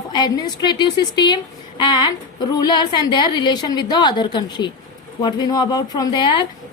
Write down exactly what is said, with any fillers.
administrative system and rulers and their relation with the other country. What we know about from there?